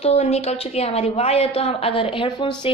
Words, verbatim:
तो निकल चुकी है हमारी वायर। तो हम अगर हेडफोन से